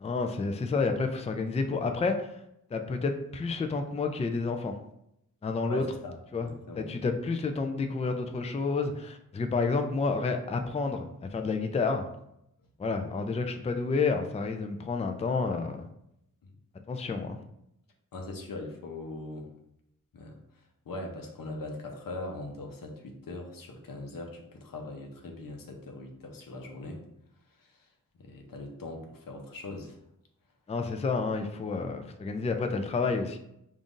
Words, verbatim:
Non, c'est c'est ça, et après, il faut s'organiser pour. Après, tu as peut-être plus le temps que moi qui ai des enfants. L'un dans Ouais, c'est l'autre, ça, tu vois. T'as- exactement. Tu as plus le temps de découvrir d'autres choses. Parce que par exemple, moi, ré- apprendre à faire de la guitare, voilà. Alors déjà que je suis pas doué, alors ça risque de me prendre un temps. euh, Attention, hein. Ah, c'est sûr, il faut. euh, Ouais, parce qu'on a vingt-quatre heures, on dort sept huit heures sur quinze heures, tu peux travailler très bien sept heures, huit heures sur la journée, et tu as le temps pour faire autre chose. Non, c'est ça, hein, il faut, euh, faut s'organiser. Après, tu as le travail aussi.